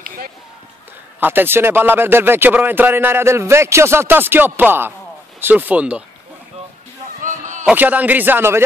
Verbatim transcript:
Attenzione, palla per Del Vecchio, prova a entrare in area Del Vecchio, salta, schioppa sul fondo. Occhio ad Angrisano, vediamo.